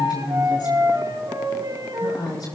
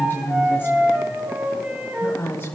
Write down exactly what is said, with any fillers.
Her eyes